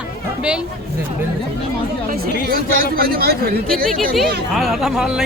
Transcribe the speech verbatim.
Bell किती किती आता माल नाही.